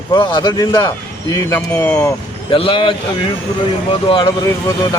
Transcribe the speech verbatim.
ಅದರಿಂದ ಈ ನಮ್ಮ ಎಲ್ಲ ಯುವಕರು ಇರ್ಬೋದು, ಹಳಬರು ಇರ್ಬೋದು,